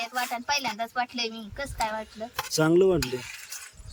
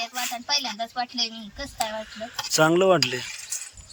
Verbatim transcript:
वाटण पहिल्यांदाच वाटलंय मी. कसं काय वाटलं? चांगलं वाटले.